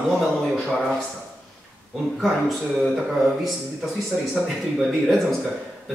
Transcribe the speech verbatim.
nomelnojošā raksta. Un kā jūs, tā kā vis, tas viss arī sabiedrībai bija redzams, ka